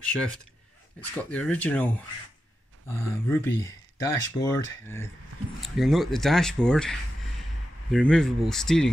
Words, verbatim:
shift. It's got the original uh, Ruby dashboard. Uh, you'll note the dashboard, the removable steering